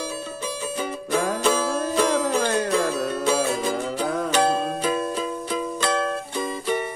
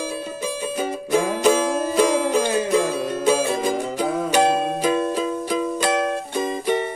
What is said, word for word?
(no speech)